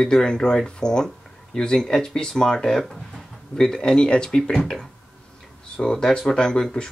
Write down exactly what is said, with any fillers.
with your Android phone using H P Smart app with any H P printer. So that's what I'm going to show.